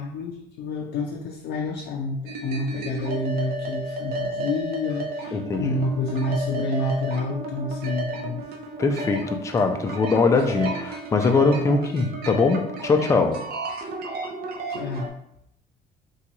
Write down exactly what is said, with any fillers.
Realmente tive mudança que você vai gostar muito. É uma pegada ali meio que fantasia, Entendi. uma coisa mais sobrenatural, então assim, muito bom. Perfeito, Charmed, vou dar uma olhadinha. Mas agora eu tenho que ir, tá bom? Tchau, tchau.